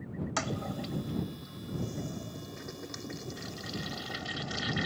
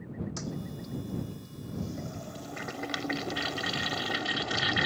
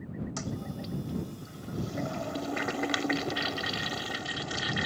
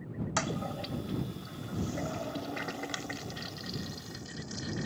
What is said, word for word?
(no speech)